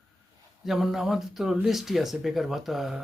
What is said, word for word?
যেমন আমাদের তো লিস্টই আছে বেকার ভাতা